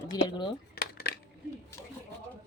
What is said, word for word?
জিরের গুঁড়ো,